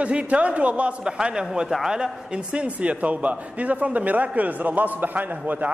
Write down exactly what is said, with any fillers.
Because he turned to Allah subhanahu wa ta'ala in sincere tawbah. These are from the miracles that Allah subhanahu wa ta'ala